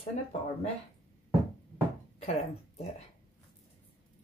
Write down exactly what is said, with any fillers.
sen ett par med krämte